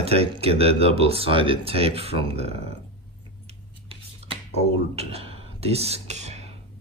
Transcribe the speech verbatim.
Take the double-sided tape from the old disc